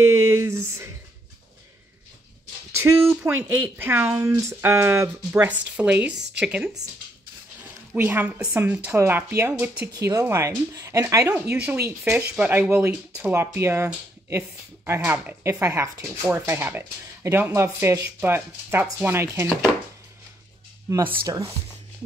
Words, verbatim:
is two point eight pounds of breast fillets, chickens. We have some tilapia with tequila lime. And I don't usually eat fish, but I will eat tilapia if I have it, if I have to, or if I have it. I don't love fish, but that's one I can muster.